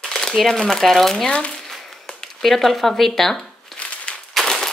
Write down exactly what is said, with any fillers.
Πήραμε μακαρόνια, πήρα το αλφαβήτα.